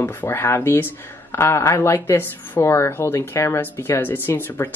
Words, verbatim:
before have these. Uh, I like this for holding cameras because it seems to protect